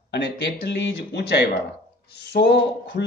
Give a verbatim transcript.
અને તેટલી જ ઊંચાઈવાળા સો